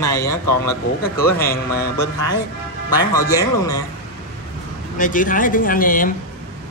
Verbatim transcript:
Này á, còn là của cái cửa hàng mà bên Thái bán họ dán luôn nè. Đây chữ Thái tiếng Anh nha em.